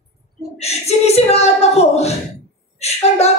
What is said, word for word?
Sinisiraan ako. Ang